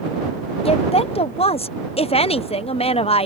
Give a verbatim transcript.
Yet Benda was, if anything, a man of ideas.